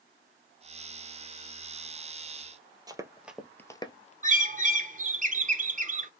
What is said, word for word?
(no speech)